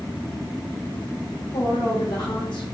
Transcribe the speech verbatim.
all over the house.